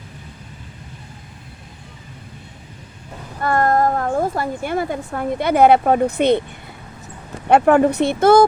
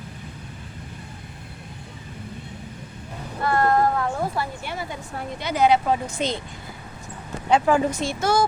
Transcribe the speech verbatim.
Uh, lalu selanjutnya materi selanjutnya ada reproduksi. Reproduksi itu